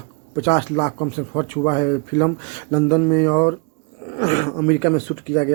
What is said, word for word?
पचास लाख कम से खर्च हुआ है। फिल्म लंदन में और अमेरिका में शूट किया गया।